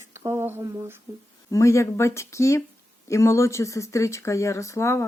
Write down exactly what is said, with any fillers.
часткового мозку. Ми як батьки і молодша сестричка Ярослава